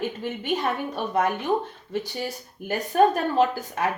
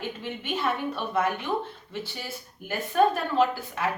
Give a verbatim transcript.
it will be having a value which is lesser than what is added